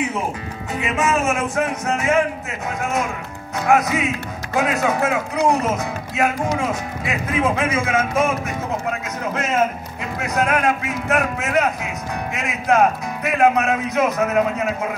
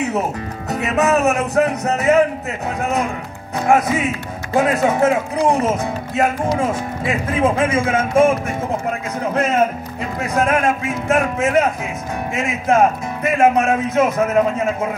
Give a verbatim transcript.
Quemado a la usanza de antes, payador. Así, con esos cueros crudos y algunos estribos medio grandotes como para que se los vean, empezarán a pintar pelajes en esta tela maravillosa de la mañana correcta.